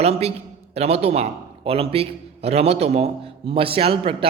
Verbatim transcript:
Olympic રમતોમાં Olympic રમતોમાં મશાલ પ્રગટાવ